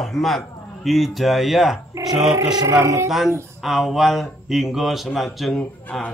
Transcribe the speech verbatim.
rahmat, hidayah, so keselamatan awal hingga selajeng